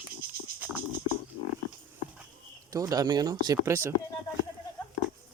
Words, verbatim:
Ito, daming ano, cypress oh.